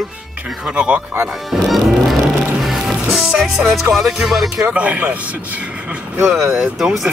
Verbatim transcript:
Kan vi køre noget rock? Nej, nej. Satan, han skulle aldrig give mig det kørekort, mand. Det var det dummeste